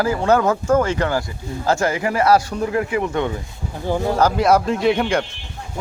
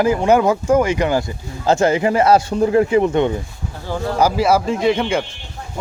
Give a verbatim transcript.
মানে ওনার ভক্ত এই কারণে আসে। আচ্ছা, এখানে আর সুন্দর করে কে বলতে পারবে? আপনি আপনি কি এখানকার?